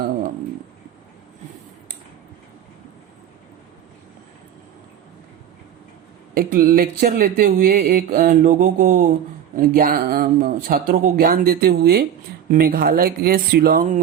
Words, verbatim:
एक लेक्चर लेते हुए, एक लोगों को ज्ञान, छात्रों को ज्ञान देते हुए मेघालय के शिलोंग